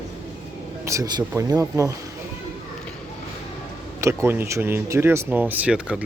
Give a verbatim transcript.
Це все понятно. Такого ничего не интересного. Сетка для